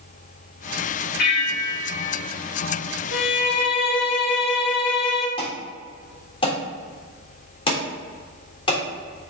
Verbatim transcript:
(no speech)